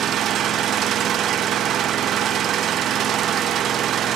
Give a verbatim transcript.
(no speech)